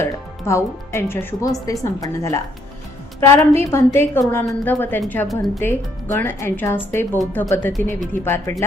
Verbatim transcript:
भाऊ यांच्या शुभ हस्ते संपन्न झाला। प्रारंभी भंते करुणानंद व त्यांच्या भंते गण यांच्या हस्ते बौद्ध पद्धतीने विधी पार पडला।